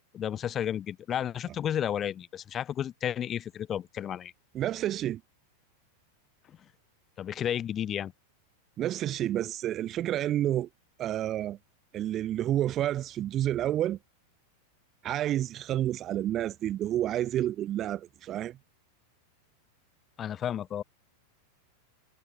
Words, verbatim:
ده مسلسل جامد جدا. لا انا شفت الجزء الاولاني بس مش عارف الجزء الثاني ايه فكرته او بيتكلم عن ايه. نفس الشيء. طب كده ايه الجديد يعني؟ نفس الشيء بس الفكرة انه آه اللي اللي هو فارس في الجزء الاول عايز يخلص على الناس دي، اللي هو عايز يلغي اللعبة دي، فاهم؟ انا فاهمك اه.